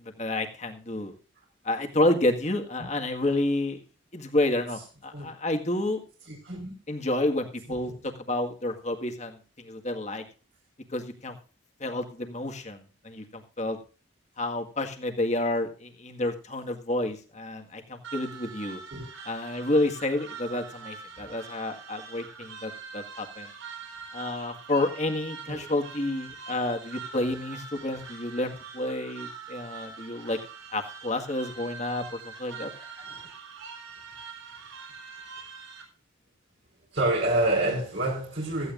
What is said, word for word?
that, that I can do. I, I totally get you, uh, and I really it's great. I don't know. I, I I do enjoy when people talk about their hobbies and things that they like because you can feel the emotion and you can feel how passionate they are in, in their tone of voice, and I can feel it with you. And I really say that that's amazing. That that's a, a great thing that that happened. Uh, for any casualty, uh, do you play any instruments? Do you learn to play? Uh, do you like have classes growing up or something like that? Sorry, uh, and what could you